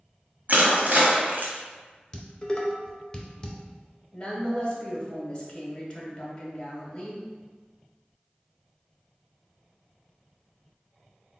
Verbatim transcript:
None the less beautiful, Miss King, returned Duncan gallantly.